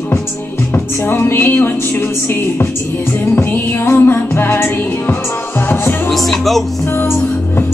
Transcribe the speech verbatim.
Tell me what you see. Is it me or my body? We see both.